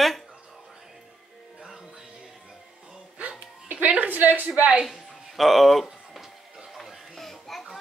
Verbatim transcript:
Ik weet nog iets leuks erbij. Oh oh.